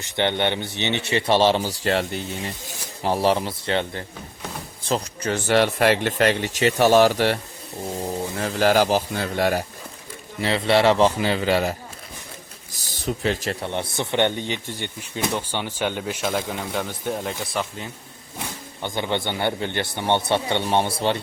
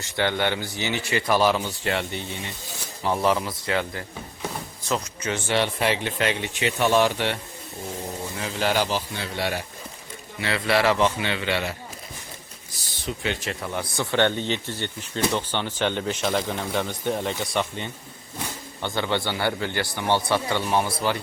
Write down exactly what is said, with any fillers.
Müştərilərimiz, yeni ketalarımız gəldi, yeni mallarımız gəldi. Çox gözəl, fərqli-fərqli ketalardır. O, növlərə bax, növlərə. Növlərə bax, növlərə. Super ketalar. sıfır əlli yeddi yüz yetmiş bir doxsan üç əlli beş əlaqə nömrəmizdir. Əlaqə saxlayın. Azərbaycanın hər bölgəsində mal çatdırılmamız var.